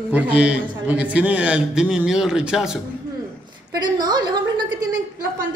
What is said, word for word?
Porque, porque tiene, tiene miedo al rechazo. Uh-huh. Pero no, los hombres no que tienen los pantalones.